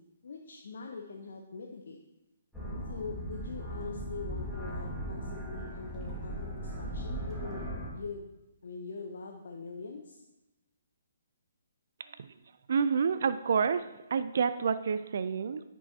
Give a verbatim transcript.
which money can help mitigate. So, would you honestly want your life constantly under public distraction, even if you, I mean, you're loved by millions? Mm-hmm, of course. I get what you're saying.